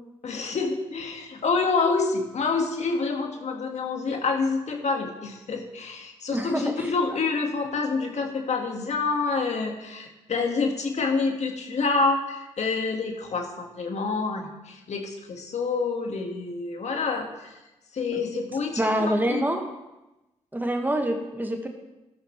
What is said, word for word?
Oh oui, moi aussi, moi aussi, vraiment, tu m'as donné envie à visiter Paris. Surtout que j'ai toujours eu le fantasme du café parisien, euh, ben, les petits carnets que tu as, euh, les croissants vraiment, les- l'expresso, les... Voilà, c'est c'est poétique Bah, comme goût. vraiment, vraiment, je, je peux